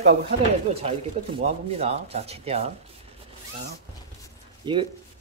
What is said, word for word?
하더라도 자 이렇게 끝을 모아봅니다. 자 최대한 자 이거